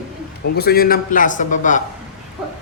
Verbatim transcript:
Kung gusto nyo ng plus sa baba.